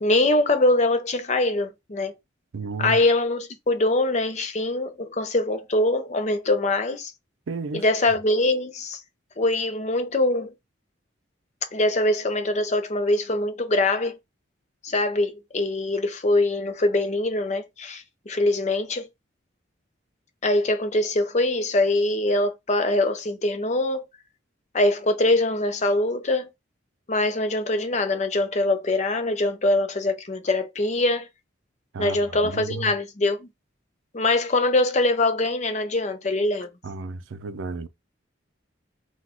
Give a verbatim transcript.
nem o cabelo dela tinha caído, né? Aí ela não se cuidou, né? Enfim, o câncer voltou, aumentou mais. E dessa vez foi muito. Dessa vez que aumentou dessa última vez foi muito grave, sabe? E ele foi, não foi benigno, né? Infelizmente. Aí o que aconteceu foi isso. Aí ela, ela se internou, aí ficou três anos nessa luta, mas não adiantou de nada. Não adiantou ela operar, não adiantou ela fazer a quimioterapia. Não ah, adiantou ela fazer nada, entendeu? Mas quando Deus quer levar alguém, né, não adianta, Ele leva. Ah, isso é verdade.